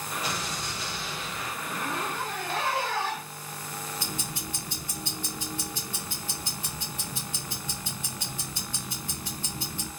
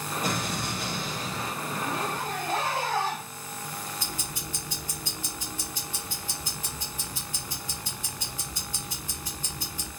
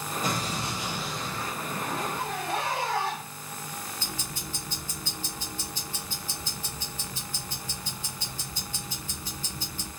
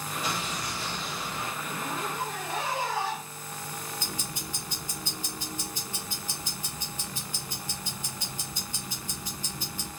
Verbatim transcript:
(no speech)